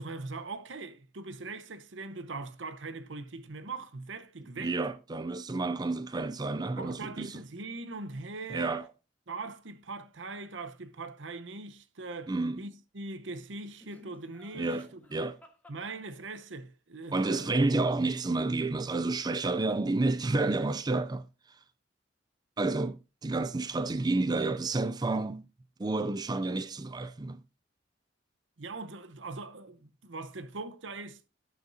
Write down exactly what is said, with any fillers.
doch einfach sagen, okay, du bist rechtsextrem, du darfst gar keine Politik mehr machen. Fertig, weg. Ja, dann müsste man konsequent sein, ne? Wenn Aber das da wirklich so. dieses Hin und Her, Ja, darf die Partei, darf die Partei nicht, äh, mm, ist die gesichert oder ja, nicht? ja. Meine Fresse. Äh, Und es bringt ja auch nichts zum Ergebnis. Also schwächer werden die nicht, die werden ja mal stärker. Also die ganzen Strategien, die da ja bisher gefahren wurden, scheinen ja nicht zu greifen. Ne? Ja, und äh, also äh, was der Punkt da ist,